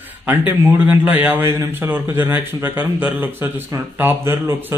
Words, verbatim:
అంటే మూడు గంటల యాభై ఐదు నిమిషాల వరకు జరిగిన యాక్షన్ ప్రకారం ధరలు ఒకసారి చూసుకున్నాం. టాప్ ధరలు ఒకసారి